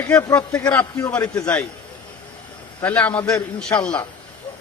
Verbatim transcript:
প্রত্যেকের আত্মীয় বাড়িতে যাই, তাহলে আমাদের ইনশাআল্লাহ